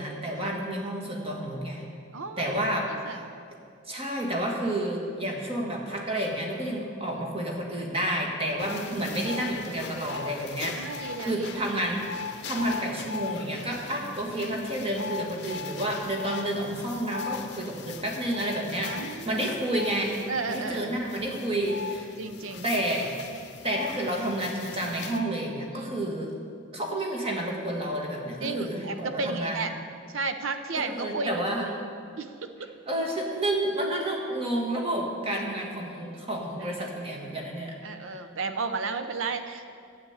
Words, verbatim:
แต่ว่านุกมีห้องส่วนตัวของนุกไงแต่ว่าใช่แต่ว่าคืออย่างช่วงแบบพักอะไรอย่างเงี้ยนุกก็ยังออกมาคุยกับคนอื่นได้แต่ว่าเหมือนไม่ได้นั่งอยู่คนเดียวตลอดอะไรอย่างเงี้ยคือทำงานทำงานแปดชั่วโมงอย่างเงี้ยก็อ่ะโอเคพักเที่ยงเดินคุยกับคนอื่นหรือว่าเดินตอนเดินออกเข้าห้องน้ำก็คุยกับคนอื่นแป๊บนึงอะไรแบบเนี้ยมันได้คุยไงได้เจอหน้ามันได้คุยจริงๆแต่แต่ถ้าเกิดเราทำงานจริงจังในห้องเลยเนี่ยก็คือเขาก็ไม่มีใครมารบกวนเราอะไรแบบนี้นี่แอมก็เป็นอย่างนี้แหละใช่พักเที่ยงก็คุยแต่ว่าเออฉันนึกมันน่างงระบบการทำงานของของบริษัทเนี่ยเหมือนกันนะเนี่ยเออแต่ออกมาแล้วไม่เป็นไร